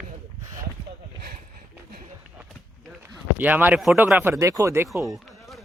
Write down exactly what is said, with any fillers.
ये हमारे फोटोग्राफर देखो देखो